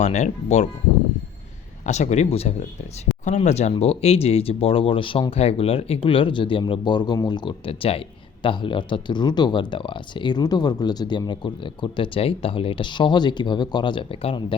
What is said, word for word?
মানের বর্গ। আশা করি বুঝাতে পেরেছি। এখন আমরা জানবো এই যে এই যে বড় বড় সংখ্যা এগুলার এগুলোর যদি আমরা বর্গমূল করতে চাই তাহলে অর্থাৎ রুট ওভার দেওয়া আছে, এই রুট ওভারগুলো যদি আমরা করতে চাই তাহলে এটা সহজে কিভাবে করা যাবে। কারণ